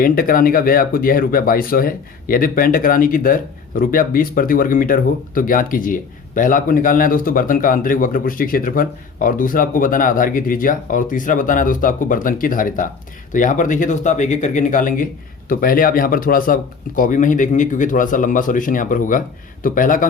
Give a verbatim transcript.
Paint कराने का व्यय आपको दिया है रुपया बाईस सौ है। यदि पेंट कराने की दर रुपया बीस प्रति वर्ग मीटर हो तो ज्ञात कीजिए। पहला आपको निकालना है दोस्तों बर्तन का आंतरिक वक्रपृष्ठीय क्षेत्रफल, और दूसरा आपको बताना आधार की त्रिज्या, और तीसरा बताना है दोस्तों आपको बर्तन की धारिता। तो यहाँ पर देखिए दोस्तों, आप एक एक करके निकालेंगे। तो पहले आप यहाँ पर थोड़ा सा कॉपी में ही देखेंगे क्योंकि थोड़ा सा लंबा सॉल्यूशन यहाँ पर होगा। तो पहला काम